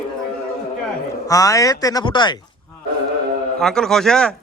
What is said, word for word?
ਹਾਂ ਇਹ ਤਿੰਨ ਫੁੱਟ ਆਏ। ਅੰਕਲ ਖੁਸ਼ ਹੈ?